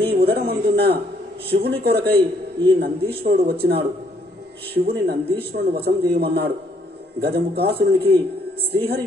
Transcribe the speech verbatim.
ఈ ఉదరమందున్న శివుని కొరకై ఈ నందీశ్వరుడు వచ్చినాడు. శివుని నందీశ్వరుని వశం చేయమన్నాడు. గజముఖాసురునికి శ్రీహరి